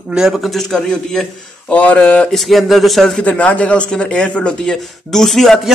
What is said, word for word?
Layer पर consist कर रही होती है और इसके अंदर जो सेल्स की दरमियान जगह उसके अंदर एयर फिल्ड होती है। दूसरी आती है